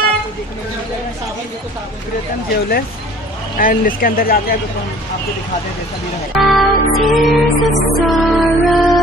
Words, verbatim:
प्रियतम jewellers and इसके अंदर जाते हैं तो आपको दिखाते हैं जैसा भी रहेगा।